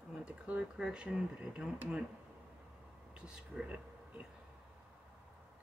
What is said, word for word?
I want the color correction, but I don't want to screw it up. Yeah.